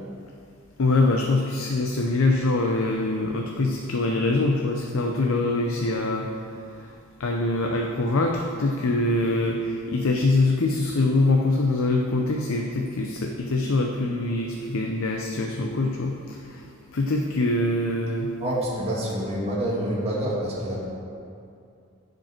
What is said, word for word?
Ouais, bah, je pense que c'est ce village, genre, euh, en tout cas, c'est qu'il aurait raison, tu vois, c'est que Naruto il aurait réussi à, à, le, à le convaincre. Peut-être que euh, Itachi Sasuke se serait rencontré dans un autre contexte et peut-être que ça- Itachi aurait pu lui expliquer la situation, quoi, tu vois. Peut-être que. Non, parce que là, c'est une vraie bagarre, il y aurait une bagarre parce qu'il a